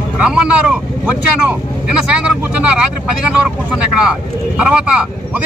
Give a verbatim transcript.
రమ్మన్నారు, వచ్చాను. నిన్న సాయంత్రం కూర్చున్నా, రాత్రి పది గంటల వరకు కూర్చున్నా ఇక్కడ. తర్వాత